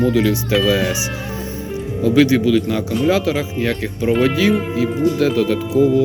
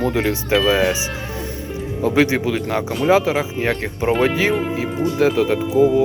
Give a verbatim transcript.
модулів з Т В С. Обидві будуть на акумуляторах, ніяких проводів, і буде додатково